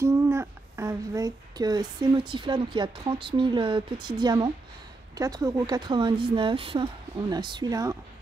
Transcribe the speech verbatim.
avec euh, ces motifs là, donc il y a trente mille euh, petits diamants, quatre euros quatre-vingt-dix-neuf. On a celui-là